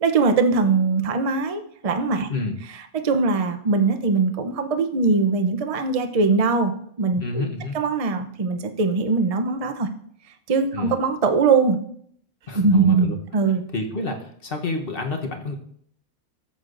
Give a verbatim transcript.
Nói chung là tinh thần thoải mái, lãng mạn. Ừm. Nói chung là mình á thì mình cũng hông có biết nhiều về những cái món ăn gia truyền đâu, mình Ừm hứm, ừm thích hứm. cái món nào thì mình sẽ tìm hiểu mình nấu món đó thôi, chứ không có Ừm. món tủ luôn. Hông có tủ luôn. Ừ. Thì không biết là sau khi bữa ăn đó thì bạn có